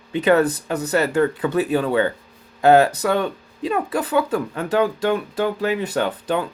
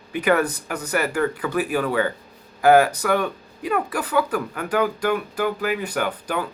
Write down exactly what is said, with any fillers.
because, as I said, they're completely unaware. Uh, so, you know, go fuck them, and don't don't don't blame yourself. Don't